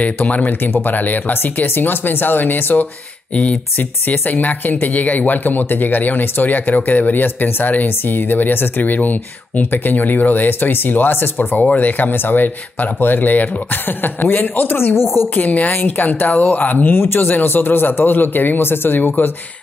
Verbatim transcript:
eh, tomarme el tiempo para leerlo. Así que si no has pensado en eso y si, si esa imagen te llega igual como te llegaría una historia, creo que deberías pensar en si deberías escribir un, un pequeño libro de esto. Y si lo haces, por favor, déjame saber para poder leerlo. Muy bien, otro dibujo que me ha encantado a muchos de nosotros, a todos los que vimos estos dibujos,